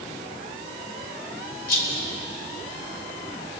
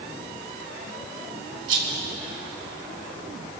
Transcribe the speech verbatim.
(no speech)